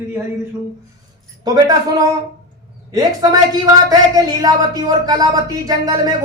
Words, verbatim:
हरे विष्णु। तो बेटा सुनो, एक समय की बात है कि लीलावती और कलावती जंगल में